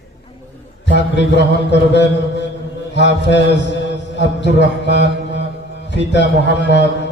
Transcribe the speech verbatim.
চাকরি গ্রহণ করবেন হাফেজ আব্দুর রহমান, পিতা মোহাম্মদ